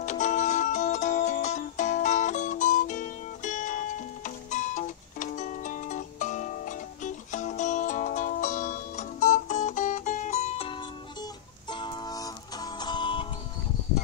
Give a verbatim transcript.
(no speech)